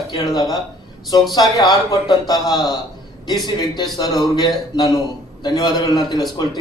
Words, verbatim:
ಕೇಳಿದಾಗ ಸೊಗಸಾಗಿ ಆಡ್ಕೊಟ್ಟಂತಹ D C Venkatesh sir ಅವ್ರಿಗೆ ನಾನು ಧನ್ಯವಾದಗಳನ್ನ ತಿಳಿಸ್ಕೊಳ್ತೀನಿ.